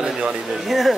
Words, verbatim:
in the honeymoon. Yeah.